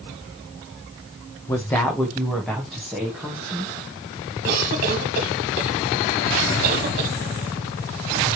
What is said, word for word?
Was that what you were about to say, Constance?